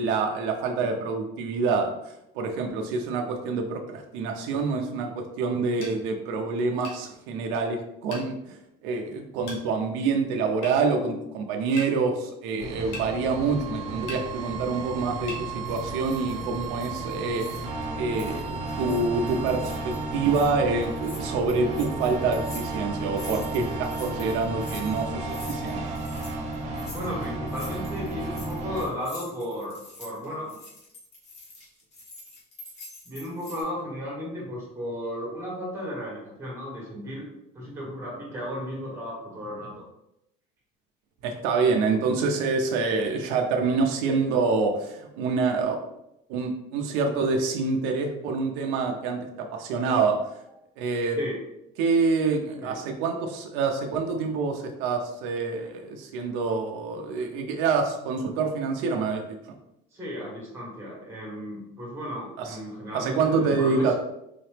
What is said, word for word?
la, la falta de productividad. Por ejemplo, si es una cuestión de procrastinación o es una cuestión de, de problemas generales con, eh, con tu ambiente laboral o con tus compañeros, eh, eh, varía mucho. Me tendrías que contar un poco más de tu situación y cómo es eh, eh, tu, tu perspectiva eh, sobre tu falta de eficiencia o por qué estás considerando que no sos eficiente. Bueno, principalmente viene un poco dado por, por bueno, viene un poco dado generalmente pues, por una falta de realización, ¿no? De sentir, no sé si te ocurre a ti, que hago el mismo trabajo todo el rato. Está bien, entonces es, eh, ya terminó siendo una, un, un cierto desinterés por un tema que antes te apasionaba. Eh, sí. ¿qué, hace, cuántos, ¿Hace cuánto tiempo vos estás eh, siendo... Eh, eras consultor financiero, me habías dicho? Sí, a distancia. Eh, pues bueno... ¿Hace, ¿hace cuánto te dedicas?